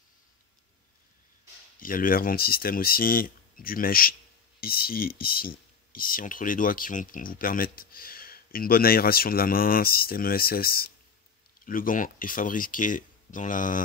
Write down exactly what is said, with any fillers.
Il y a le Airvent System aussi, du mesh ici, ici, ici entre les doigts qui vont vous permettre une bonne aération de la main, système E S S. Le gant est fabriqué dans la